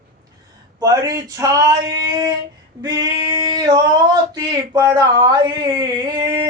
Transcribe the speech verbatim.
परछाई भी होती पराई।